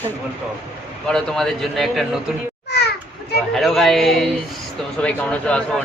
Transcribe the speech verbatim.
বলো তোমাদের জন্য একটা নতুন। হ্যালো গাইস, তোমরা সবাই কেমন আছো? আসো